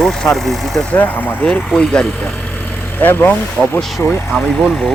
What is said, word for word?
Service দিতেছে আমাদের ওই গাড়িটা। এবং অবশ্যই আমি বলবো